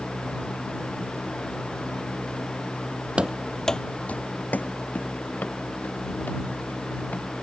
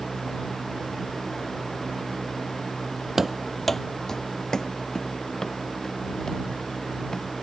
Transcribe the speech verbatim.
(no speech)